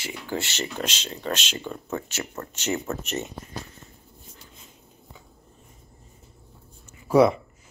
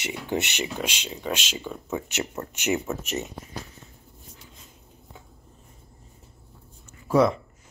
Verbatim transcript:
Gushy, gushy, gushy, good, putchy, putchy, putchy. Quoi?